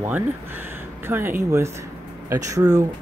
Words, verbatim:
One, coming at you with a true